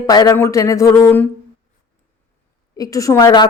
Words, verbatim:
পায়ের আঙুল টেনে ধরুন, একটু সময় রাখ